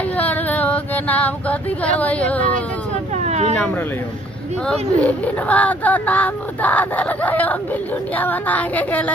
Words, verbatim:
के नाम कथी करबैयो की नाम रहले हो विपिन बा तो नाम उठा देलकै हम बिल दुनिया बना के गेल।